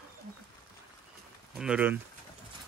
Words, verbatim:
오늘은